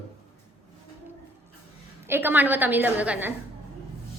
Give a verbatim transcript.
एका मांडवात आम्ही लग्न करणार.